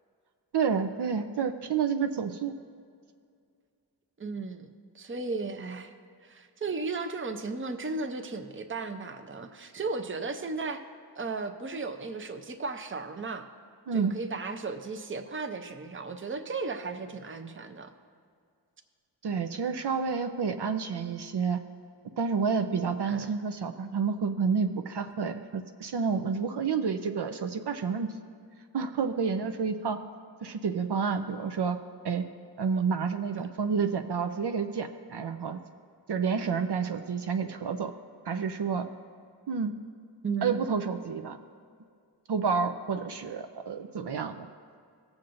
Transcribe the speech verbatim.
对对，就是拼的就是走速。嗯，所以，哎，就遇到这种情况，真的就挺没办法的。所以我觉得现在，呃，不是有那个手机挂绳儿嘛，就可以嗯，把手机斜挎在身上，我觉得这个还是挺安全的。对，其实稍微会安全一些，但是我也比较担心说小孩儿他们会不会内部开会，说现在我们如何应对这个手机挂绳问题啊？会不会研究出一套就是解决方案？比如说，哎，嗯，拿着那种锋利的剪刀直接给它剪开，然后就是连绳儿带手机全给扯走，还是说，嗯，那就不偷嗯。手机了，偷包儿或者是呃怎么样的？